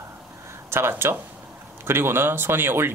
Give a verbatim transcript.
잡았죠? 그리고는 손 위에 올립니다.